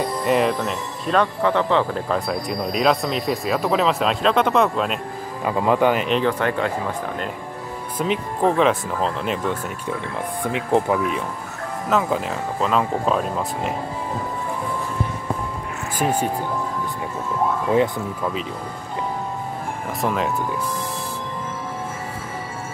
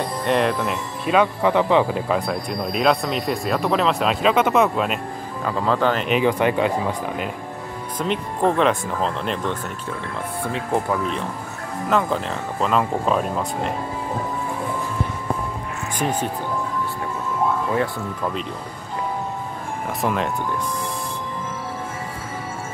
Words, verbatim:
えーとね、枚方パークで開催中のリラスミフェス、やっと来れました。枚方パークがね、なんかまたね、営業再開しましたんでね、すみっこ暮らしの方のね、ブースに来ております。すみっこパビリオン。なんかね、こう何個かありますね。寝室ですね、ここ。おやすみパビリオン。そんなやつです。